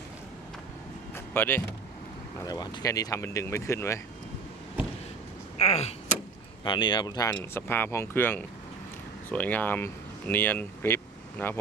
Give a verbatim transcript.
เปิดดิอะไรวะแค่นี้ทำเป็นดึงไม่ขึ้นไว้อันนี้ครับทุกท่านสภาพห้องเครื่องสวยงามเนียนกริปนะครับ